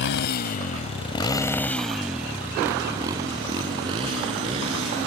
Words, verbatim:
(no speech)